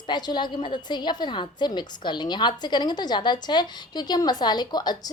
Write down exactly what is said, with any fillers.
Spatula की मदद से या फिर हाथ से मिक्स कर लेंगे। हाथ से करेंगे तो ज़्यादा अच्छा है क्योंकि हम मसाले को अच्छे